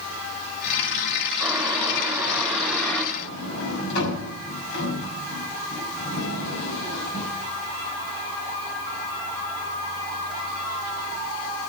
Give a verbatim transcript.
(no speech)